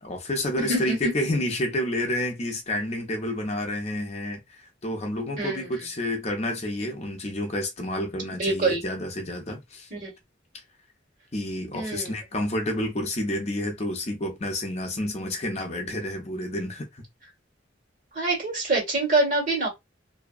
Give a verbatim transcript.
Office अगर इस तरीके के इनिशिएटिव ले रहे हैं कि स्टैंडिंग टेबल बना रहे हैं, तो हम लोगों को भी हम्म। कुछ करना चाहिए, उन चीज़ों का इस्तेमाल करना चाहिए बिल्कुल। ज़्यादा से ज़्यादा। हम्म। कि ऑफिस हम्म। ने कंफर्टेबल कुर्सी दे दी है तो उसी को अपना सिंहासन समझ के ना बैठे रहे पूरे दिन। और आई थिंक स्ट्रेचिंग करना भी